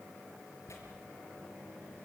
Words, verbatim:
(no speech)